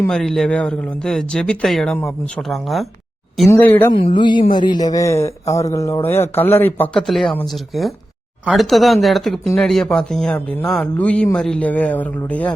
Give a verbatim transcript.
மரி லெவே அவர்கள் வந்து ஜெபித்த இடம் அப்படின்னு சொல்றாங்க. இந்த இடம் லூயி மரி லெவே அவர்களுடைய கல்லறை பக்கத்திலேயே அமைஞ்சிருக்கு. அடுத்ததா அந்த இடத்துக்கு பின்னாடியே பாத்தீங்க அப்படின்னா லூயி மரி லெவே அவர்களுடைய